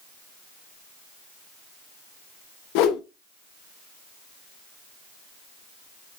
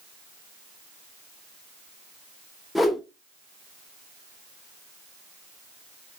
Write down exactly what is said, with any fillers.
(no speech)